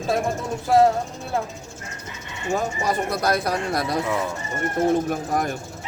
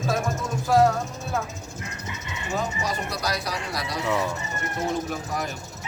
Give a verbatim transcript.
Tayo matulog sa ano nila. Diba? Pasok na tayo sa kanila, no? Oo. Kung itulog lang tayo.